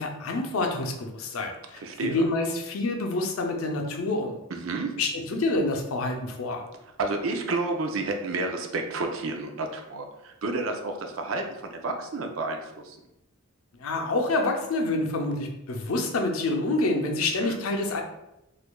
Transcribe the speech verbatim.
Verantwortungsbewusstsein. Wir gehen Verstehe. meist viel bewusster mit der Natur um. Mhm. Wie stellst du dir denn das Verhalten vor? Also ich glaube, sie hätten mehr Respekt vor Tieren und Natur. Würde das auch das Verhalten von Erwachsenen beeinflussen? Ja, auch Erwachsene würden vermutlich bewusster mit Tieren umgehen, wenn sie ständig Teil des